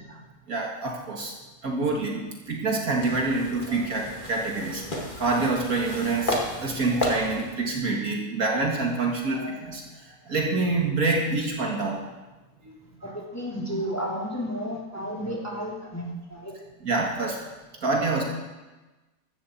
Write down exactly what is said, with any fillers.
Yeah, of course. Uh, broadly, fitness can be divided into three ca- categories: cardiovascular endurance, strength training, flexibility, balance, and functional fitness. Let me break each one down. Okay, please do. I want to know how we all connect, right? Yeah, first, cardiovascular.